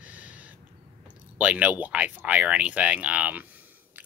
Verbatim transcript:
like no Wi-Fi or anything. Um,